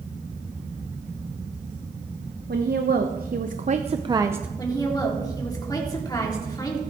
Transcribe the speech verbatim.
When he awoke, he was quite surprised. When he awoke, he was quite surprised to find